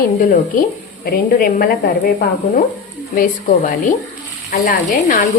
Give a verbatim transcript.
ఇందులోకి రెండు రెమ్మల కరివేపాకును వేసుకోవాలి. అలాగే నాలుగు